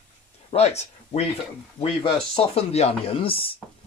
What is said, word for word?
Right, we've we've uh, softened the onions